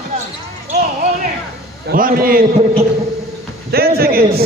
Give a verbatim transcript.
One minute, ten seconds.